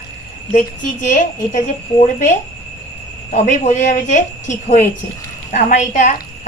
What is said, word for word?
দেখছি যে এটা যে পড়বে তবেই বোঝা যাবে যে ঠিক হয়েছে। তা আমার এটা